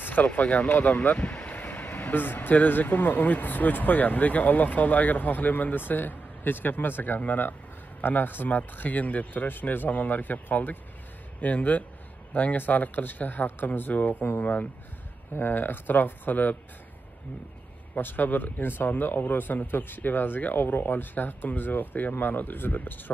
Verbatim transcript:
qilib qolganda odamlar biz kelajakka umid o'chib qolgan, lekin Alloh taolo agar xohlayman desa hech gap emas ekan. Mana ana xizmatni qilgin deb turib shunday zamonlarga kelib qoldik. Endi dangasalik qilishga haqqimiz yo'q umuman. Ixtirof qilib boshqa bir insonni obro'sini to'kish evaziga obro' olishga haqqimiz yo'q degan ma'noda juda bir